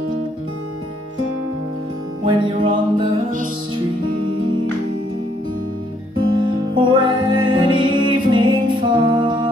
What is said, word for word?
when you're on the street, when evening falls.